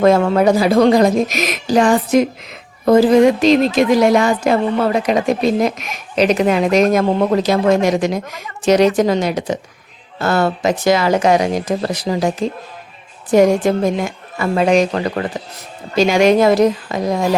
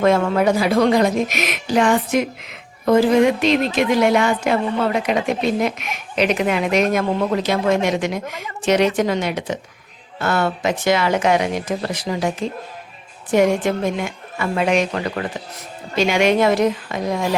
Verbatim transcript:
പോയി അമ്മമ്മയുടെ നടുവും കളഞ്ഞ് ലാസ്റ്റ് ഒരു വിധത്തിൽ നിൽക്കത്തില്ല. ലാസ്റ്റ് അമ്മമ്മ അവിടെ കിടത്തി പിന്നെ എടുക്കുന്നതാണ്. ഇത് കഴിഞ്ഞ് അമ്മമ്മ കുളിക്കാൻ പോയ നേരത്തിന് ചെറിയച്ഛനൊന്നും എടുത്ത്, പക്ഷേ ആൾ കരഞ്ഞിട്ട് പ്രശ്നം ഉണ്ടാക്കി. ചെറിയച്ഛൻ പിന്നെ അമ്മയുടെ കൈ കൊണ്ട് കൊടുത്ത്. പിന്നെ അത് കഴിഞ്ഞ് അവർ